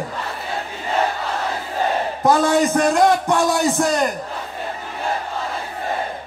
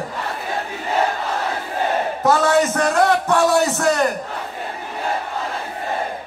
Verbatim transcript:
পালাইছে রে পালাইছে